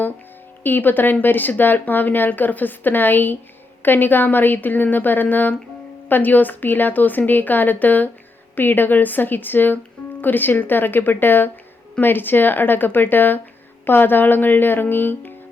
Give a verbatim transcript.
ഈ പുത്രൻ പരിശുദ്ധാത്മാവിനാൽ ഗർഭസ്ഥനായി കന്യകാമറിയത്തിൽ നിന്ന് പിറന്ന് പന്തിയോസ് പീലാത്തോസിൻ്റെ കാലത്ത് പീഡകൾ സഹിച്ച് കുരിശിൽ തറയ്ക്കപ്പെട്ട് മരിച്ച് അടക്കപ്പെട്ട് പാതാളങ്ങളിൽ ഇറങ്ങി